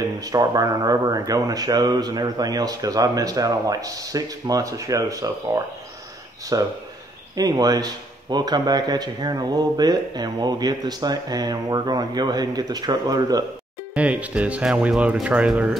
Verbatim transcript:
and start burning rubber and going to shows and everything else, because I've missed out on like six months of shows so far. So anyways, we'll come back at you here in a little bit and we'll get this thing, and we're going to go ahead and get this truck loaded up. Next is how we load a trailer